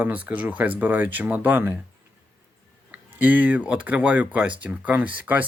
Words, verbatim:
Певно скажу, хай збирають чемодани. І відкриваю кастинг. Кастинг